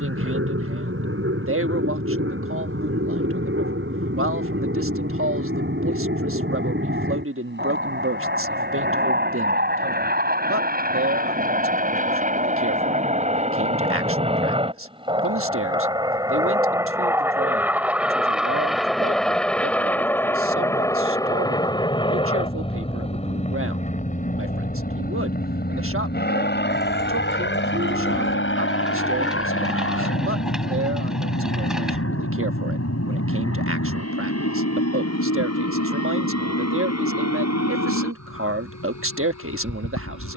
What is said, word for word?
hand in hand, they were watching the calm moonlight on the river, while from the distant halls the boisterous revelry floated in broken bursts of faint-heard din and tumult. But there, on one occasion, the careful came to actual practice. From the stairs, they went into the drawing room, which was a large bedroom with a somewhat stern, though cheerful paper on the ground. My friend said he would, and the shopman took him through the shop, up the staircase of house. But there I don't suppose I should really care for it when it came to actual practice of oak staircases. Reminds me that there is a magnificent carved oak staircase in one of the houses